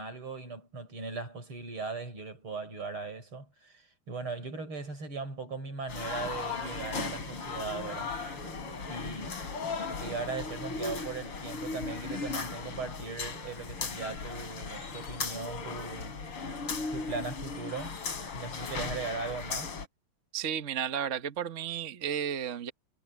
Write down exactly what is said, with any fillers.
algo y no, no tiene las posibilidades, yo le puedo ayudar a eso. Y bueno, yo creo que esa sería un poco mi manera de llegar a la sociedad, ¿verdad? Y te quería agradecer, Santiago, por el tiempo también que te tomaste en compartir eh, lo que sería tu, tu opinión, tu, tu plan a futuro. No sé si quieres agregar algo más. Sí, mira, la verdad que por mí, eh,